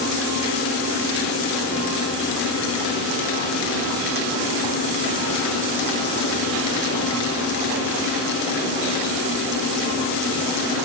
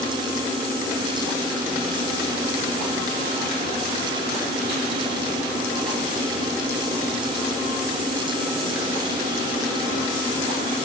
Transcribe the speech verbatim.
(no speech)